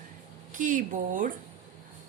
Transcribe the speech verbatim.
keyboard,